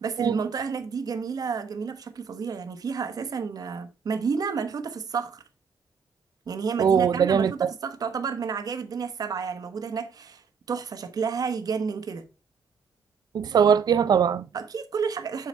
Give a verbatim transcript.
بس مم. المنطقة هناك دي جميلة جميلة بشكل فظيع، يعني فيها أساسا مدينة منحوتة في الصخر. يعني هي مدينة اوه، ده كاملة جامد منحوتة ده. في الصخر، تعتبر من عجائب الدنيا السبعة يعني، موجودة هناك. تحفة، شكلها يجنن كده. انت صورتيها طبعا؟ أكيد كل الحاجات